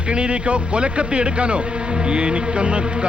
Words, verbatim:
കിണിയിലേക്കോ കൊലക്കത്തി എടുക്കാനോ എനിക്കൊന്ന്